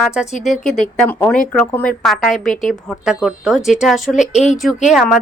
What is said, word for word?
মা চাচিদেরকে দেখতাম অনেক রকমের পাটায় বেটে ভর্তা করতো, যেটা আসলে এই যুগে আমাদের